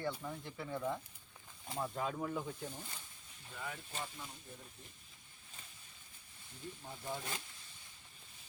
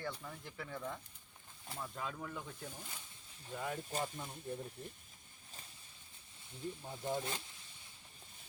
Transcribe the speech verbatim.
వెళ్తున్నానని చెప్పాను కదా, మా జాడిమడిలోకి వచ్చాను. జాడి కోతున్నాను గేదెలకి. ఇది మా జాడు.